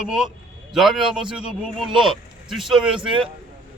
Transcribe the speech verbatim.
జామియా మసీదు భూముల్లో తిష్ట వేసి